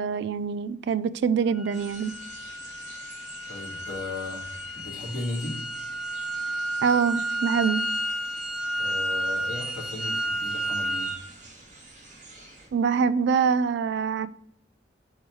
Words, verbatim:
يعني كانت بتشد جدا يعني. طيب آه، بتحبي هنيدي؟ اه، بحبه. آه، ايه اكتر فيلم بتحبيه لمحمد هنيدي؟ بحب